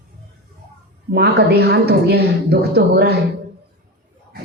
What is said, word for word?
माँ का देहांत हो गया है, दुख तो हो रहा है।